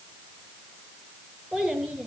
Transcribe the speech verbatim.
Hola, amiga.